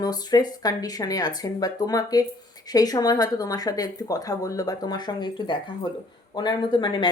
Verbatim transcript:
no stress কন্ডিশনে আছেন, বা তোমাকে সেই সময় হয়তো তোমার সাথে একটু কথা বললো বা তোমার সঙ্গে একটু দেখা হলো, ওনার মতো মানে